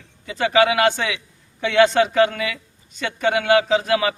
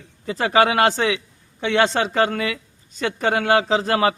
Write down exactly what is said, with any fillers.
त्याचं कारण असं आहे की या सरकारने शेतकऱ्यांना कर्जमाफी